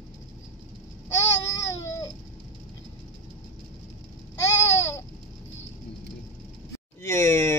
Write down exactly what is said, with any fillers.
Yeah.